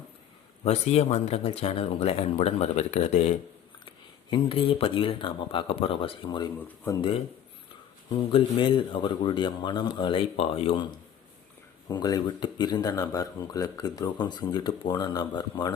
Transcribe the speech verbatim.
வசிய மந்திரங்கள் சேனல் உங்களை அன்புடன் வரவேற்கிறது. இன்றைய பதிவில் நாம் பார்க்க போகிற வசிய முறை வந்து உங்கள் மேல் அவர்களுடைய மனம் அலை பாயும். உங்களை விட்டு பிரிந்த நபர், உங்களுக்கு துரோகம் செஞ்சுட்டு போன நபர் மன